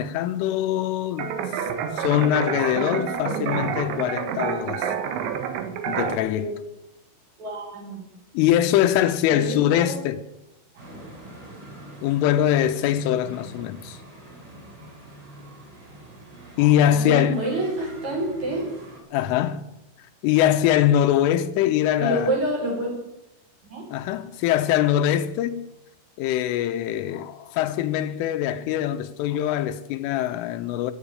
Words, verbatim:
Manejando son alrededor fácilmente cuarenta horas de trayecto. Y eso es hacia el sureste. Un vuelo de seis horas más o menos. Y hacia el... el vuelo es bastante. Ajá. Y hacia el noroeste ir a la... Los vuelos, los vuelos. ¿Eh? Ajá. Sí, hacia el noroeste. Eh, fácilmente de aquí de donde estoy yo a la esquina noroeste